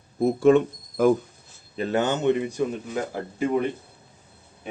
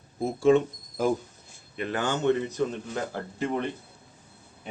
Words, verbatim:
പൂക്കളും ഔ എല്ലാം ഒരുമിച്ച് വന്നിട്ടുള്ള അടിപൊളി